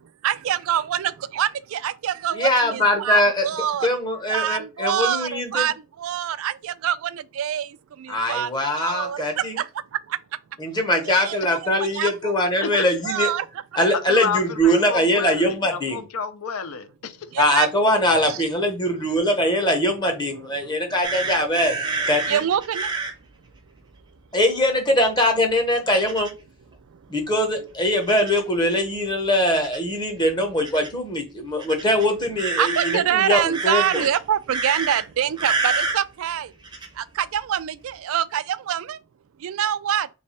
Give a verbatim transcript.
Ache go one one ache go yeah barka tengo e wonu nyinte bor ache go one gays kumi ai wa kati inje macha la tali yetu wane wele yini ala jurdu la kayela yom mading ah ko wana la ping ala jurdu la kayela yom mading yene ka ja ja be kati e yene ke dan ka kene ne kayong because eh ba le ko le yin la yin de no mo kwa chu ngi mo ta wo tu ni ni ku propaganda denka but it's okay ka jam wa me oh ka jam wa me you know what